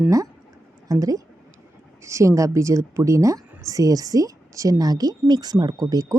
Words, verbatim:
ಅಂದರೆ ಶೇಂಗಾ ಬೀಜದ ಪುಡಿನ ಸೇರಿಸಿ ಚೆನ್ನಾಗಿ ಮಿಕ್ಸ್ ಮಾಡ್ಕೋಬೇಕು.